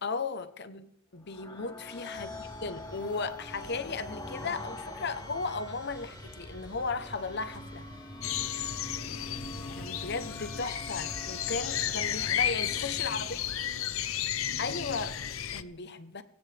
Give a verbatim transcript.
آه، كان بيموت فيها جدًا، وحكى لي قبل كده مش فاكرة هو أو ماما اللي حكت لي، إن هو راح حضر لها حفلة. كان بجد تحفة، وكان كان بيحبها يعني تخش العربية. أيوه، كان بيحبها.